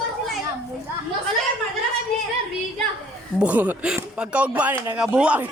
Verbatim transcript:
Pagkaugma ni nagabuwang.